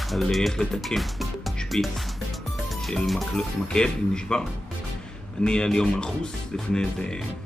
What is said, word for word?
על איך לתקן שפיץ של מקל נשבר. אני על יום מנחוס לפני איזה